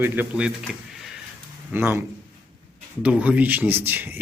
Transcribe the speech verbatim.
Для плитки нам довговічність